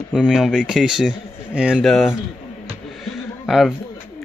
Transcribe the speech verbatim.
with me on vacation, and uh, I've